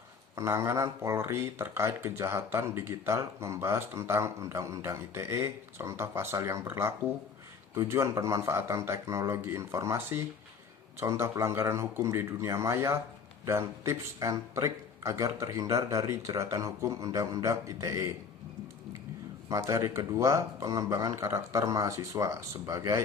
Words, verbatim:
Penanganan Polri terkait kejahatan digital membahas tentang Undang-Undang I T E, contoh pasal yang berlaku, tujuan pemanfaatan teknologi informasi, contoh pelanggaran hukum di dunia maya, dan tips and trik agar terhindar dari jeratan hukum Undang-Undang I T E. Materi kedua, pengembangan karakter mahasiswa sebagai